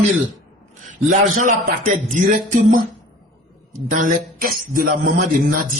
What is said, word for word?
mille. L'argent là partait directement dans les caisses de la maman de Nadia.